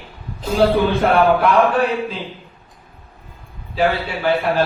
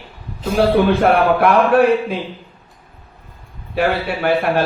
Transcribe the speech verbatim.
तुम्हाला सोनू शाळाમાં का आवडत येत नाही त्यावेळेस त्यांनी मला सांगायला